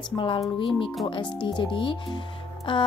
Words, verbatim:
melalui micro S D. Jadi uh,